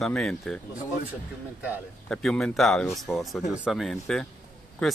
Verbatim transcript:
Lo sforzo è più mentale. È più mentale lo sforzo, giustamente.